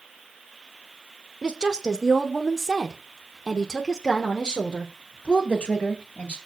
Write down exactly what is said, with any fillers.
It's just as the old woman said. And he took his gun on his shoulder, pulled the trigger, and